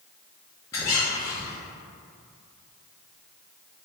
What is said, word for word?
(no speech)